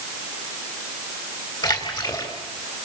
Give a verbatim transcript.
(no speech)